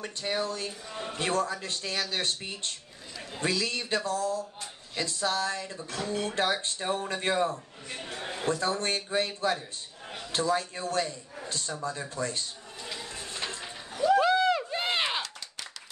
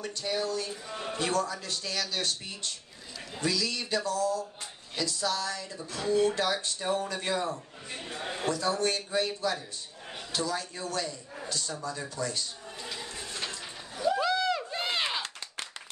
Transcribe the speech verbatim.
Momentarily, you will understand their speech, relieved of all, inside of a cool, dark stone of your own, with only engraved letters to light your way to some other place.